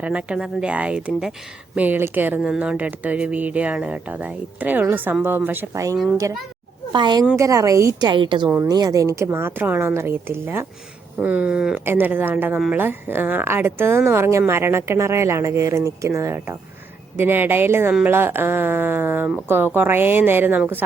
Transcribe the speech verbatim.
ഭരണക്കിണറിൻ്റെ ആ ഇതിൻ്റെ മേളിൽ കയറി നിന്നുകൊണ്ട് എടുത്ത ഒരു വീഡിയോ ആണ് കേട്ടോ. അതായത് ഇത്രയേ ഉള്ളൂ സംഭവം. പക്ഷെ ഭയങ്കര ഭയങ്കര റേറ്റ് ആയിട്ട് തോന്നി. അതെനിക്ക് മാത്രമാണോ എന്നറിയത്തില്ല. എന്നിട്ട് താണ്ട നമ്മൾ അടുത്തതെന്ന് പറഞ്ഞാൽ മരണക്കിണറയിലാണ് കയറി നിൽക്കുന്നത് കേട്ടോ. ഇതിനിടയിൽ നമ്മൾ കുറേ നേരം നമുക്ക്